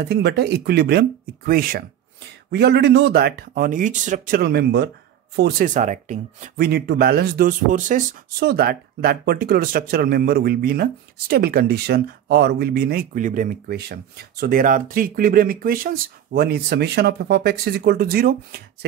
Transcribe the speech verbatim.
nothing but an equilibrium equation. We already know that on each structural member, forces are acting. We need to balance those forces so that that particular structural member will be in a stable condition or will be in an equilibrium equation. So there are three equilibrium equations. One is summation of f of x is equal to zero.